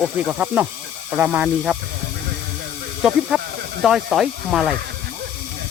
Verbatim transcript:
โอเคก็ครับเนาะประมาณนี้ครับจบคลิปครับดอยสอยมาลัย